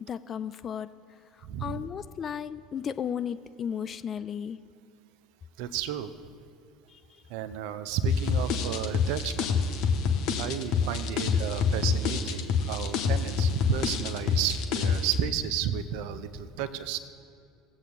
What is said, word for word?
The comfort, almost like they own it emotionally. That's true. And uh, speaking of uh, attachment, I find it uh, fascinating how tenants personalize their spaces with uh, little touches.